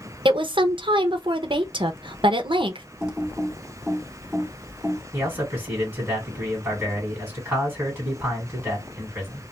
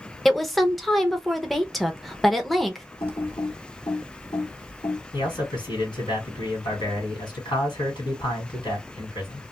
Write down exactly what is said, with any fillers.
It was some time before the bait took, but at length... He also proceeded to that degree of barbarity as to cause her to be pined to death in prison.